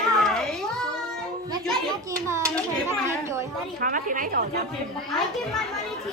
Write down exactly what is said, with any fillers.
Má kiếm má kiếm má chùi. Má kiếm ấy rồi.